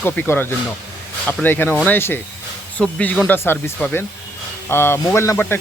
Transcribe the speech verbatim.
Copy করার জন্য। আপনারা এখানে অনায়াসে চব্বিশ ঘন্টা সার্ভিস পাবেন। মোবাইল নাম্বারটা